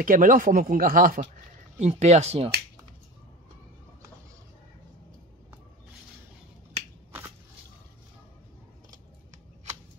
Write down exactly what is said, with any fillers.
Aqui é a melhor forma com garrafa em pé assim, ó.